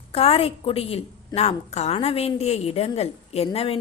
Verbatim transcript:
காரைக்குடியில் நாம் காண வேண்டிய இடங்கள் என்னவென்று